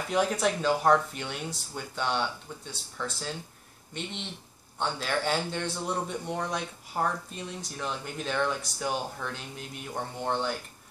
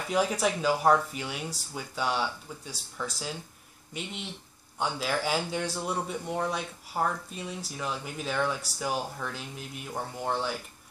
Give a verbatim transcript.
I feel like it's like no hard feelings with uh with this person. Maybe on their end there's a little bit more like hard feelings, you know, like maybe they're like still hurting maybe, or more like